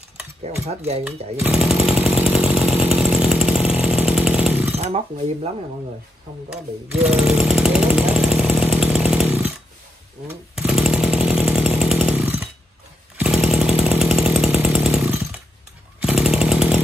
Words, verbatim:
kéo hết dây cũng chạy với máy móc còn im lắm nè mọi người, không có bị dơ ừ.